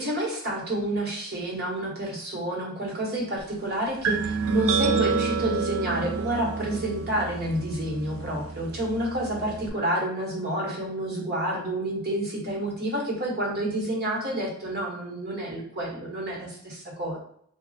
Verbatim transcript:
C'è mai stato una scena, una persona, un qualcosa di particolare che non sei poi riuscito a disegnare o a rappresentare nel disegno proprio? C'è una cosa particolare, una smorfia, uno sguardo, un'intensità emotiva che poi quando hai disegnato hai detto no, non, non è il- quello, non è la stessa cosa.